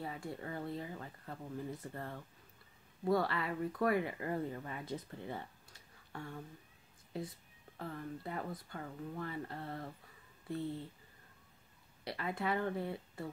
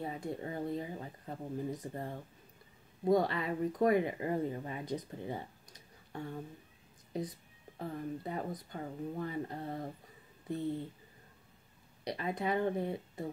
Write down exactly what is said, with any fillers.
I did earlier, like a couple minutes ago. Well, I recorded it earlier, but I just put it up. Um, is um, that was part one of the. I titled it "The